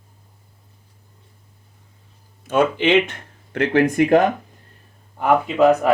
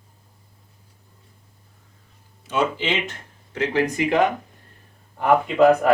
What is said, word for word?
और eight frequency का आपके पास